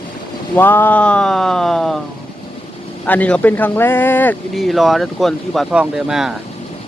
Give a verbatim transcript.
ว้าวอันนี้ก็เป็นครั้งแรกดีรอนะทุกคนที่บ่าวทองได้มา